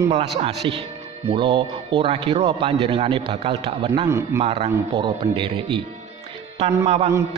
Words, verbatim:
melas asih, mula ora kira panjenengane bakal dak wenang marang para pendhereki. Tan mawang